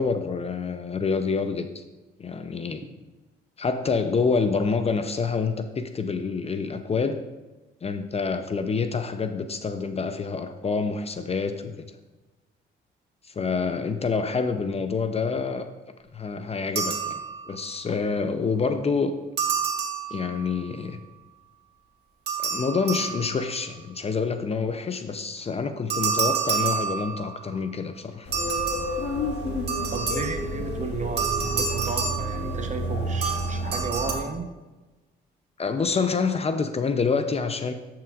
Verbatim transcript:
يعتبر آه، رياضيات جدا يعني. حتى جوه البرمجة نفسها وانت بتكتب ال- الأكواد، انت أغلبيتها حاجات بتستخدم بقى فيها أرقام وحسابات وكده. فانت لو حابب الموضوع ده ه- هيعجبك يعني. بس آه، وبرضو يعني الموضوع مش مش وحش يعني، مش عايز اقول لك ان هو وحش، بس انا كنت متوقع ان هو هيبقى ممتع اكتر من كده بصراحة. طب ليه ليه بتقول ان هو كنت متوقع؟ يعني انت شايفه مش مش حاجة واو يعني؟ بص انا مش عارف احدد كمان دلوقتي، عشان